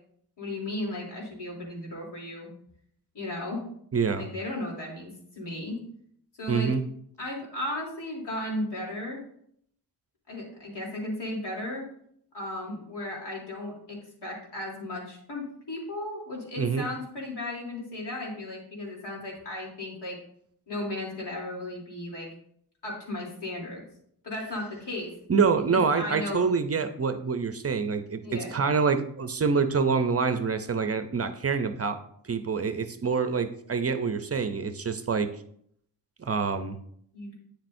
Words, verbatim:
"What do you mean, like, I should be opening the door for you?" You know? Yeah. Like, they don't know what that means to me. So, like, Mhm. I've honestly gotten better. I I guess I could say better, um, where I don't expect as much from people, which it Mhm. sounds pretty bad even to say that, I feel like, because it sounds like I think, like, no man's gonna ever really be, like, up to my standards, but that's not the case No, no, because I I I know totally get what what you're saying. Like it, it's Yeah. kind of like uh, similar to along the lines when I said like I'm not caring about people. It, it's more like I get what you're saying. It's just like um